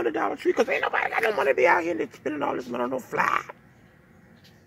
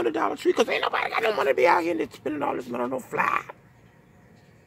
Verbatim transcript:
the Dollar Tree, because ain't nobody got no money to be out here and spending all this money on no fly.